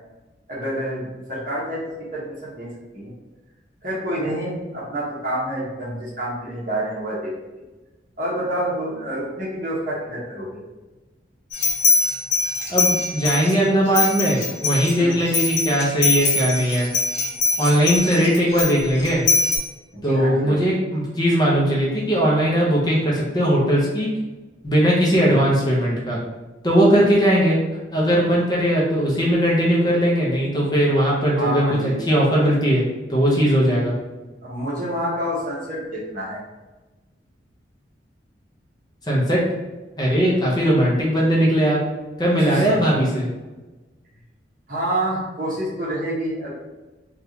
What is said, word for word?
अगर सरकार चाहे तो इसकी परमिशन दे सकती है। खैर कोई नहीं, अपना तो काम है कि हम जिस काम के लिए जा रहे हैं वह देखेंगे। और बताओ, रुकने की व्यवस्था किधर करोगे? अब जाएंगे अहमदाबाद में, वही देख लेंगे कि क्या सही है क्या नहीं है। ऑनलाइन से रेट एक बार देख लेंगे। तो मुझे एक चीज़ मालूम चली थी कि ऑनलाइन आप बुकिंग कर सकते हो होटल्स की बिना किसी एडवांस पेमेंट का, तो वो करके जाएंगे। अगर मन करेगा तो उसी में कंटिन्यू कर लेंगे, नहीं तो फिर वहाँ पर जो अगर कुछ अच्छी ऑफर मिलती है तो वो चीज़ हो जाएगा। मुझे वहाँ का वो सनसेट देखना है। सनसेट? अरे काफी रोमांटिक बंदे निकले आप। कब मिला रहे हैं आप भाभी से? हाँ, कोशिश तो रहेगी अब।